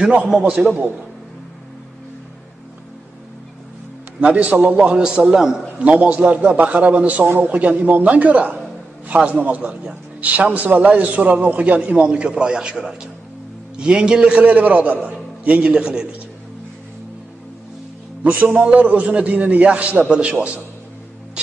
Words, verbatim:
Gunohmi bo'lsa bo'ldi. Nabiy sallallohu alayhi vasallam namozlarda Baqara va Nisoni o'qigan imomdan ko'ra farz namozlarga Shams va Layl suralarini o'qigan imomni ko'proq yaxshi ko'rar ekan. Yengillik qilaylik birodarlar, yengillik qilaylik. Musulmonlar o'zini dinini yaxshilab bilishib olsin.